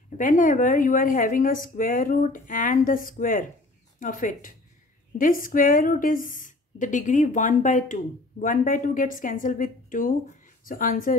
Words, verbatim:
Whenever you are having a square root and the square of it, this square root is the degree one by two. one by two gets cancelled with two. So answer